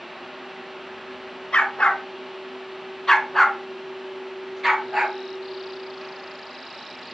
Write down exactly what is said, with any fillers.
(no speech)